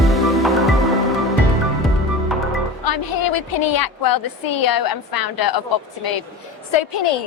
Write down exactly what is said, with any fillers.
I'm here with Pinny Yackwell, the C E O and founder of Optimove. So Pinny,